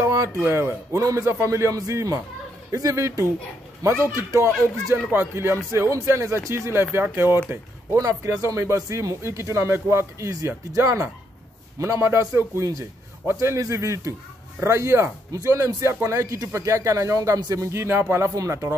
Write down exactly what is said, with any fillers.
watu wewe, unaumiza familia mzima. Hizi vitu mazo ukitoa oxygen kwa akili ya msee, huyo msee anaweza chizi life yake yote. Wewe unafikiria sasa umeiba simu, hiki kitu na make work easier. Kijana, mna madase huku nje. Wateni hizi vitu. Raia, msione msee ako na kitu peke yake ananyonga msee mwingine hapo alafu mnatoroka.